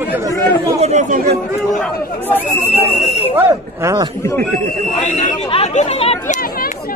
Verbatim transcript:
Ah.